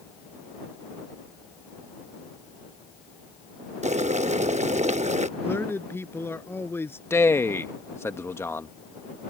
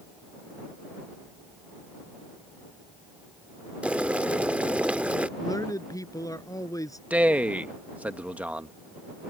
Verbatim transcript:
Learned people are always... Stay, said Little John.